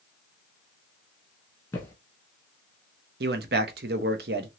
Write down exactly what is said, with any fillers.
He went back to the work he had